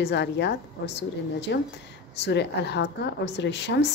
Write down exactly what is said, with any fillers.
ज़ारियात और सूरह नजम, सूरह अल-हाका और सूरह शम्स